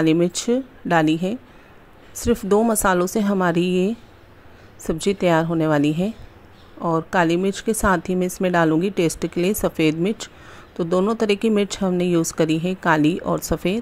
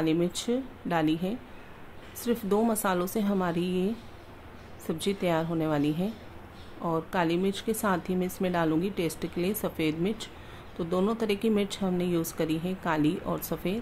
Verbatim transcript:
काली मिर्च डाली है। सिर्फ दो मसालों से हमारी ये सब्ज़ी तैयार होने वाली है। और काली मिर्च के साथ ही मैं इसमें डालूँगी टेस्ट के लिए सफ़ेद मिर्च। तो दोनों तरह की मिर्च हमने यूज़ करी है, काली और सफ़ेद।